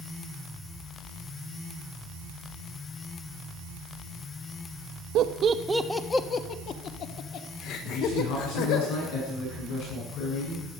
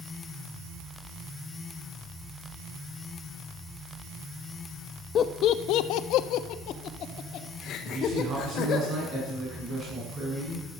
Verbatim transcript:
You see Hawks last night after the congressional prayer meeting?